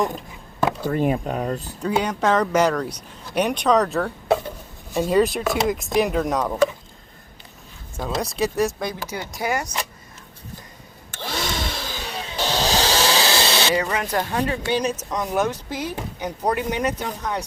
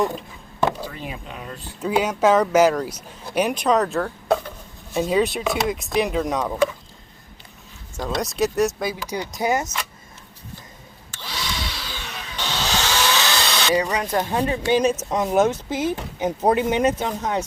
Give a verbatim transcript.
three amp hours. three amp hour batteries and charger. And here's your two extender nozzle. So let's get this baby to a test. It runs one hundred minutes on low speed and forty minutes on high speed.